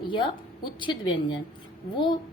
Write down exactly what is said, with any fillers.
या उच्छिद व्यंजन, वो